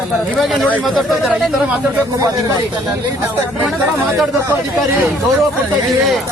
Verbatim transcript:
ಇವಾಗ ನೋಡಿ ಮಾತಾಡ್ತಾ ಇದ್ದಾರೆ. ಈ ತರ ಮಾತಾಡ್ಬೇಕು ಅಧಿಕಾರಿ, ಮಾತಾಡ್ಬೇಕು ಅಧಿಕಾರಿ, ಗೌರವ ಕೊಡ್ತಾ ಇದೀವಿ.